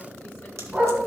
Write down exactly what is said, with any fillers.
Peace.